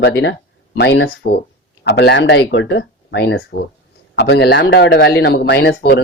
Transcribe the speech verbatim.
பார்த்தீங்கன்னா minus four. அப்போ lambda equal to minus four. அப்போ இங்கே லேம்டாவோட வேல்யூ நமக்கு மைனஸ் ஃபோர்